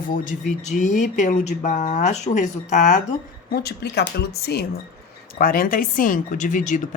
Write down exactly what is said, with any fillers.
Vou dividir pelo de baixo, o resultado, multiplicar pelo de cima. quarenta e cinco dividido